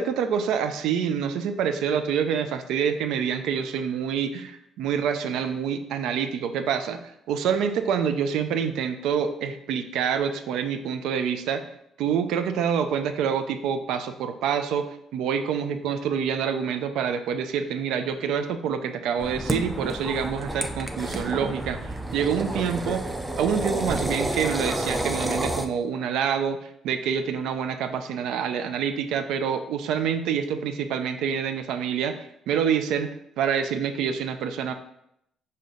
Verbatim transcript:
Otra cosa así, no sé si parecido a lo tuyo que me fastidia es que me digan que yo soy muy, muy racional, muy analítico. ¿Qué pasa? Usualmente cuando yo siempre intento explicar o exponer mi punto de vista, tú creo que te has dado cuenta que lo hago tipo paso por paso, voy como que construyendo argumentos para después decirte, mira, yo quiero esto por lo que te acabo de decir y por eso llegamos a esa conclusión lógica. Llegó un tiempo, a un tiempo más bien que me lo decían genuinamente como un halago, de que yo tenía una buena capacidad analítica, pero usualmente, y esto principalmente viene de mi familia, me lo dicen para decirme que yo soy una persona